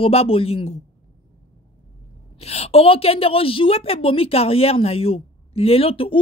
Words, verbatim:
Oba bolingo. Oro kende ro jouer pe bomi carrière na yo. Lelo to